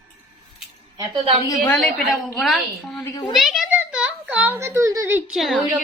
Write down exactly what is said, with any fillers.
এত দাম দিয়ে ঘোরালে পেটাবো ঘোরা, দেখে তো কাউকে তুলতে দিচ্ছে না।